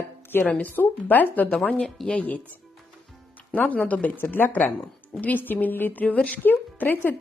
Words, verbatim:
тірамісу без додавання яєць. Нам знадобиться для крему двісті мілілітрів вершків, тридцять